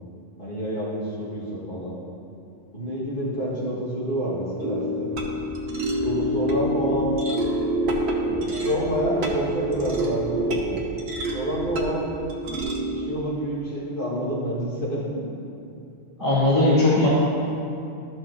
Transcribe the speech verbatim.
Hani ya yanlış soruysa falan. Bununla ilgili de bir tane Çin atasözü var mesela işte. Soru soran o an çok hayal çok kadar var. Soran o an bir şey olur gibi bir şeydi de anladım bence sen. Anladım, çok